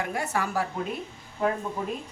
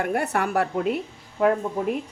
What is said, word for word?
பாருங்கள், சாம்பார் பொடி, குழம்பு பொடி,